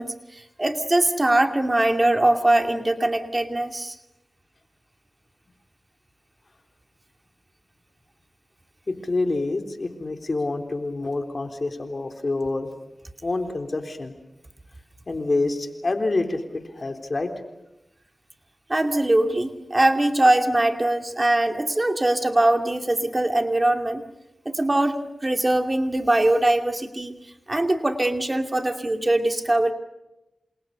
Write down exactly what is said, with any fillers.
It's the stark reminder of our interconnectedness. It really is. It makes you want to be more conscious of your own consumption and waste. Every little bit helps, right? Absolutely. Every choice matters, and it's not just about the physical environment, it's about preserving the biodiversity and the potential for the future discovery.